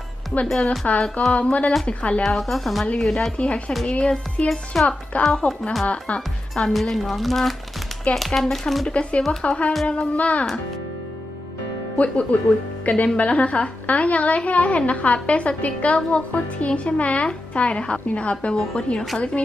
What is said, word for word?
เหมือนเดิมนะคะก็เมื่อได้รับสินค้าแล้วก็สามารถรีวิวได้ที่ แฮชแท็ก รีวิว ซี เอส ช็อป เก้าหกนะคะอ่ะตามนี้เลยเนาะมาแกะกันนะคะมาดูกันซิว่าเขาให้อะไรเรามาอุ๊ยอุ๊ยอุ๊ยอุ๊ยกระเด็นไปแล้วนะคะอ่ะอย่างแรกให้เราเห็นนะคะเป็นสติกเกอร์ Vocal Team ใช่ไหมใช่นะครับนี่นะคะเป็น Vocal Team นะคะก็จะมี